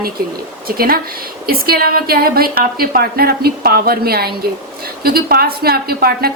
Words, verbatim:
के लिए, ठीक है ना। इसके अलावा क्या है भाई, आपके पार्टनर अपनी पावर में आएंगे, क्योंकि पास्ट में आपके पार्टनर